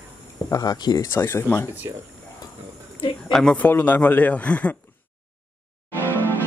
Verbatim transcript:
Ach, hier, ich zeig's euch mal. Einmal voll und einmal leer.